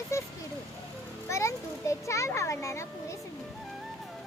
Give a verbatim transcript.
speed होते, परंतु ते चार भावंडांना पुरेसे